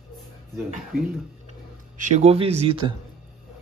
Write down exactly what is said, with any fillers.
Tranquilo. Chegou visita.